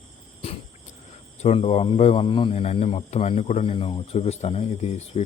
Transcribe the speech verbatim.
చూడండి one by one నేను అన్ని మొత్తం అన్నీ కూడా నేను చూపిస్తాను. ఇది స్వీట్